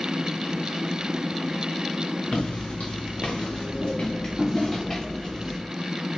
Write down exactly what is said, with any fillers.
(no speech)